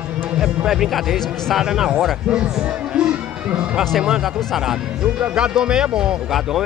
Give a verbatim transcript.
É, é brincadeira, isso sara na hora. Pra semana tá tudo sarado. E o gado do homem é bom. O gado do homem